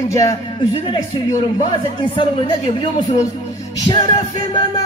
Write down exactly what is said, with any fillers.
Üzülerek söylüyorum, bazen insanoğlu ne diyor biliyor musunuz? Şerefime